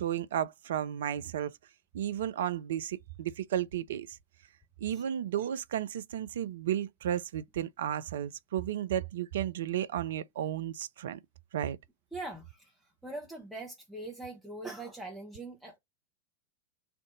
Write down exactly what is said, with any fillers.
showing up from myself even on disi- difficulty days. Even those consistency build trust within ourselves, proving that you can rely on your own strength, right? Yeah, one of the best ways I grow is by challenging